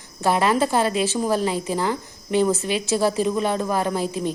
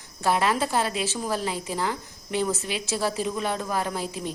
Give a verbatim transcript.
గాఢాంధకార దేశము వలనైతేనా మేము స్వేచ్ఛగా తిరుగులాడు వారమైతిమి.